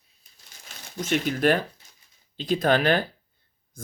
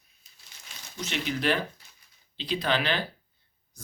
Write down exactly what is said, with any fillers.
Bu şekilde iki tane